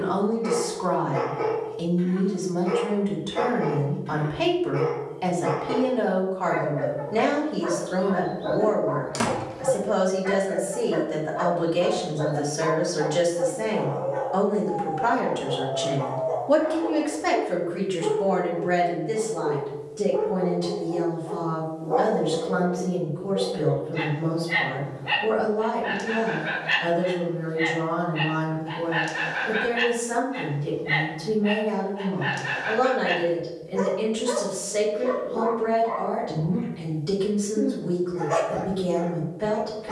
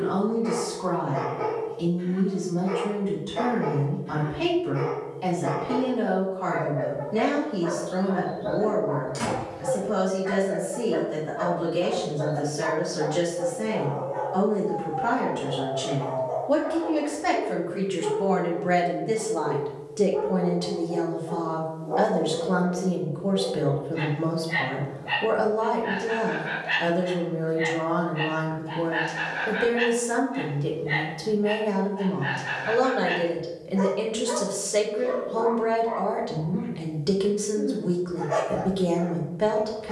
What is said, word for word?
Only describe and you need as much room to turn in on paper as a P and O carpenter. Now he's thrown up more work. I suppose he doesn't see that the obligations of the service are just the same, only the proprietors are chained. What can you expect from creatures born and bred in this light? Dick pointed to the yellow fog. Others, clumsy and coarse-built for the most part, were alight with love. Others were merely drawn and lined with work. But there was something, Dick knew, to be made out of them all. Alone I did it, in the interest of sacred, homebred art and Dickinson's Weekly that began with belt